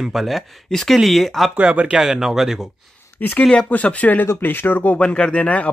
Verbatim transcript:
Simple है। इसके लिए आपको यहाँ पर क्या करना होगा, देखो इसके लिए आपको सबसे पहले तो प्ले स्टोर को ओपन कर देना है।